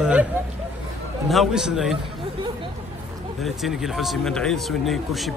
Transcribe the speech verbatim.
نهار وسنين ثلاثين كيلو حسين من رعيد سويني كلشي